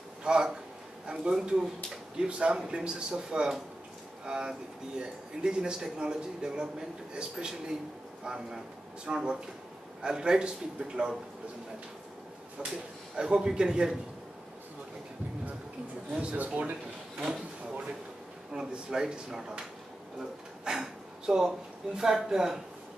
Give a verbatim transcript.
talk, I am going to give some glimpses of uh, uh, the, the indigenous technology development, especially on, uh, it's not working. I will try to speak a bit loud, doesn't matter. Okay, I hope you can hear me. Okay. Just hold it. Hold it. No, this light is not on. So, in fact, uh,